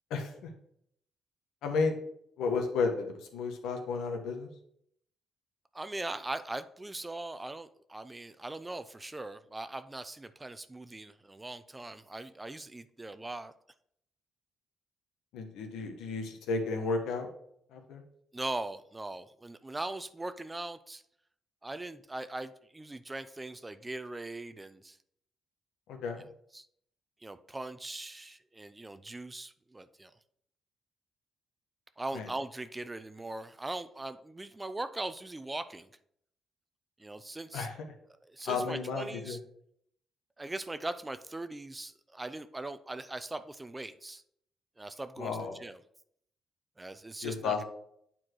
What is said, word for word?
I mean, what was what, the the smoothie spots going out of business? I mean, I I I believe so. I don't I mean, I don't know for sure. I I've not seen a Planet Smoothie in a long time. I I used to eat there a lot. Did did you do you used to take it and work out out there? No, no. When when I was working out, I didn't I I usually drank things like Gatorade and Okay. and s you know, punch and, you know, juice, but, you know, I don't I Man, don't drink Gatorade anymore. I don't I we my workout's usually walking. You know, since since how my many miles do you twenties, do? I guess when I got to my thirties, I didn't I don't I I stopped lifting weights, and I stopped going to the gym. Oh, As it's just you're like soft.